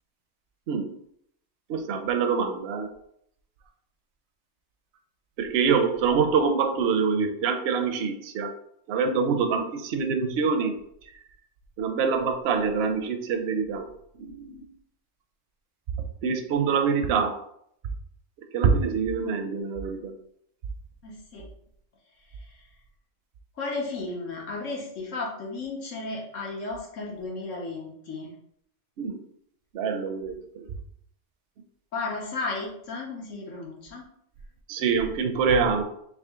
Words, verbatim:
Mm. Questa è una bella domanda, eh? Perché io sono molto combattuto, devo dirti, anche l'amicizia, avendo avuto tantissime delusioni, è una bella battaglia tra amicizia e verità. Ti rispondo la verità, perché alla fine si vive meglio nella verità. Eh sì. Quale film avresti fatto vincere agli Oscar duemilaventi? Mm, bello questo. Parasite? Come si pronuncia? Sì, è un film coreano.